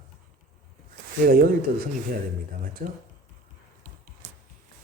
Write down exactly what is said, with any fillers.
얘가 영일 때도 성립해야 됩니다. 맞죠?